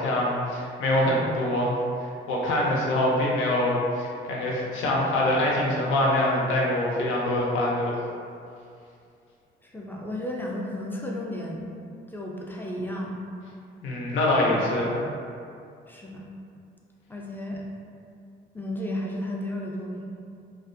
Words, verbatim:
像没有很多，我看的时候并没有感觉像他的爱情神话那样子带给我非常多的欢乐。是吧？我觉得两个可能侧重点就不太一样，嗯，那倒也是。是吧？而且，嗯，这也还是他的第二个作品。